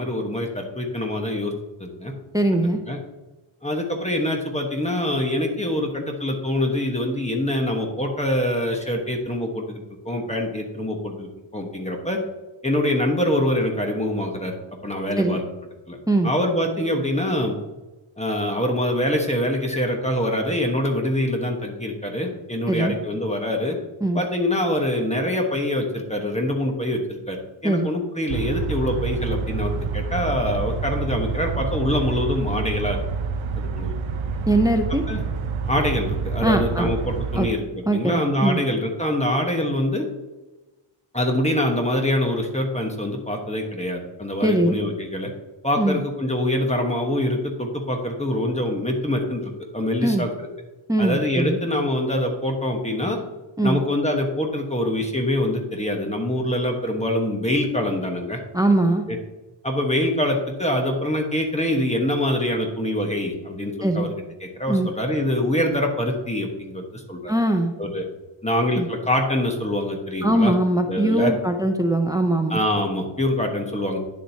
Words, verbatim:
மாரி ஒரு மாரி கற்பழித்தனமா தான் யோசிச்சுட்டு இருந்தேன். சரிங்க. கிட்டத்தட்ட. அதுக்கப்புறம் என்னாச்சு பார்த்தீங்கன்னா, எனக்கே ஒரு கட்டத்தில தோணுது, இது வந்து என்ன நம்ம போட்ட ஷர்ட்டயே திரும்ப போட்டுக்கிட்டு இருக்கோம், பேண்டயே திரும்ப போட்டுக்கிட்டு இருக்கோம் அப்படிங்கிறப்ப, என்னுடைய நண்பர் ஒருவர் எனக்கு அறிமுகமாகுறாரு. அப்ப நான் வேலை சரி. பார்க்கும் இடத்துல. ம். அவர் பார்த்தீங்க அப்படின்னா, அ அவர் மொத வேலை செய் வேலைக்கு சேர்றதுக்காக வராரு. என்னோட விடுதியில தான் தங்கியிருக்காரு. என்னுடைய சரி. அறைக்கு வந்து வராரு. ம். பார்த்தீங்கன்னா, அவரு நெறைய பைய வச்சிருக்காரு. ரெண்டு, மூணு பை வச்சிருக்காரு. எனக்கு சரி. ஒண்ணும் புரியல. எதுக்கு இவ்வளோ பைகள் அப்படின்னு அவர்ட்ட கேட்டா, அவர் திறந்து காமிக்கிறார். பார்த்தா உள்ள முழுவதும் ஆடைகளா இருக்கு. அது முழுவதும். என்ன இருக்கு? அப்ப ஆடைகள் இருக்கு. ஆ, அதாவது ஆ. நாம போட்ட துணி ஓகே, இருக்கு ஓகே. பார்த்தீங்களா? அந்த ம். ஆடைகள் இருக்கு. அந்த ஆடைகள் வந்து அது முடிய நான் அந்த மாதிரியான ஒரு ஷர்ட், பேண்ட்ஸ் வந்து பார்த்ததே கிடையாது. அந்த மாரி சரி. துணி வகைகள. ம். பார்க்கறக்கு கொஞ்சம் உயர் தரமாவும் இருக்கு. தொட்டு பார்க்கறக்கு கொஞ்சம் மெத்து மெத்துன்னு இருக்கு. ம். மெல்லிசாக்கு இருக்கு. ம். அதாவது சரி. எடுத்து நாம வந்து அத போட்டோம் அப்டின்னா, ம். நமக்கு வந்து அத போட்டிருக்க ஒரு விஷயமே வந்து தெரியாது. நம்ம ஊர்லலாம் பெரும்பாலும் வெயில் காலம் தானங்க. ஆமா. அப்ப வெயில் காலத்துக்கு அது அப்புறம் நான் கேட்கிறேன், "இது என்ன மாதிரியான துணி வகை?" அப்படின்னு சொல்லிட்டு சரி. அவர்கிட்ட கேட்கிறேன். அவர் ம். சொல்றாரு, "இது உயர்தர பருத்தி" அப்படிங்கிறது சொல்றாரு. ஆ. அவரு இந்த ம். ஆங்கிலத்தில காட்டன்னு சொல்லுவாங்க தெரியுங்களா? ஆமா, ஆமா. இந்த இதுல. பியூர் காட்டன் சொல்லுவாங்க. ஆமா, ஆமா. ஆமா. பியூர் காட்டன் சொல்லுவாங்க.